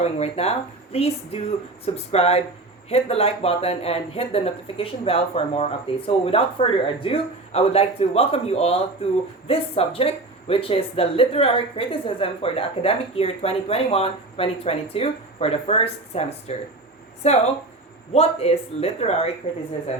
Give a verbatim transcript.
Right now, please do subscribe, hit the like button, and hit the notification bell for more updates. So without further ado, I would like to welcome you all to this subject, which is the literary criticism for the academic year twenty twenty-one twenty twenty-two for the first semester. So, what is literary criticism?